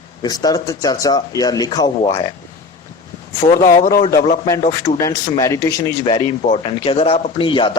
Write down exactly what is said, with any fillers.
विस्तृत चर्चा या लिखा हुआ है। For the overall development of students meditation is very important, कि अगर आप अपनी याद